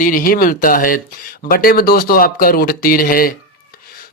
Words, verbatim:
तीन ही मिलता है, बटे में दोस्तों आपका रूट तीन है।